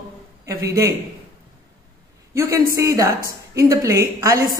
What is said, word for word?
every day. You can see that in the play Alice